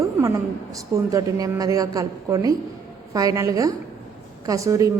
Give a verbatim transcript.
మనం స్పూన్ తోటి నెమ్మదిగా కలుపుకొని ఫైనల్గా కసూరి